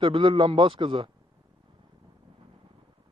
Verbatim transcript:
Gidebilir lan, bas gaza.